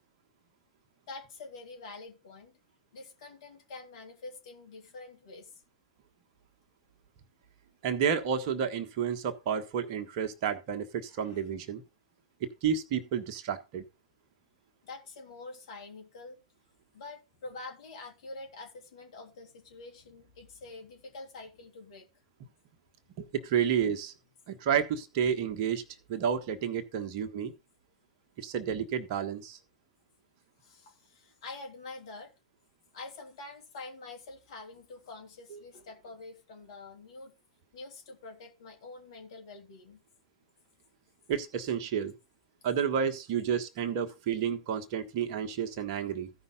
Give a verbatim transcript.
That's a very valid point. Discontent can manifest in different ways. And there also the influence of powerful interests that benefits from division. It keeps people distracted. That's a more cynical but probably accurate assessment of the situation. It's a difficult cycle to break. It really is. I try to stay engaged without letting it consume me. It's a delicate balance. I admire that. I sometimes find myself having to consciously step away from the new news to protect my own mental well-being. It's essential. Otherwise, you just end up feeling constantly anxious and angry.